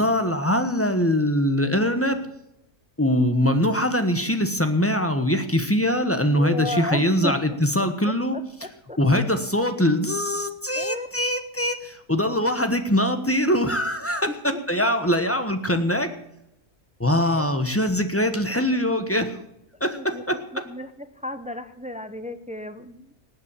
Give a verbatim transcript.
اتصال على الإنترنت وممنوع حدا يشيل السماعة ويحكي فيها لأنه هيدا الشيء حينزع الاتصال كله، وهيدا الصوت ال وضل واحد هيك ناطر و... لا يعمل كونكت. واو شو هالذكريات الحلوة كان. رح نتحضر احضر على هيك